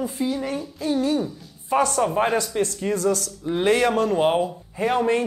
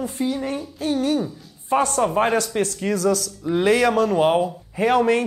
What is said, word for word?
confiem em mim. Faça várias pesquisas, leia manual. Realmente